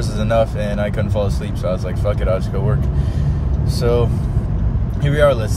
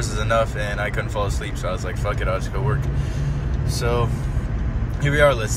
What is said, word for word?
This is enough, and I couldn't fall asleep, so I was like, fuck it, I'll just go work. So here we are. Let's